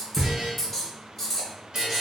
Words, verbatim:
(no speech)